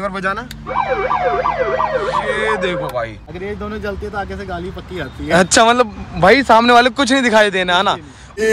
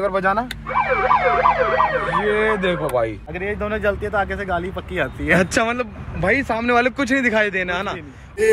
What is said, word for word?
बजाना। ये देखो भाई, अगर ये दोनों जलती है तो आगे से गाली पक्की आती है। अच्छा, मतलब भाई सामने वाले कुछ नहीं दिखाई देना है ना।